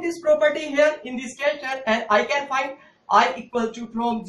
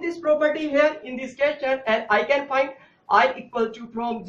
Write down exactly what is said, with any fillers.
this property here in this question, and I can find I equal to from